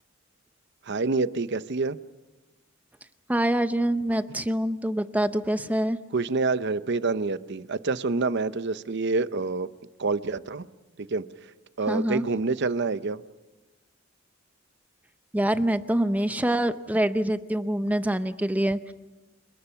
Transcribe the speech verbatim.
हाय नियति, कैसी है? हाय आर्यन, मैं अच्छी हूँ। तू बता, तू कैसा है? कुछ नहीं यार, घर पे ही था नियति। अच्छा सुनना, मैं तुझे इसलिए कॉल किया था। ठीक है, अ, हाँ कहीं हाँ। घूमने चलना है क्या? यार मैं तो हमेशा रेडी रहती हूँ घूमने जाने के लिए।